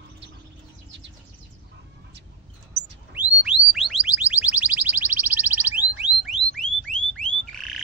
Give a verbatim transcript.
(no speech)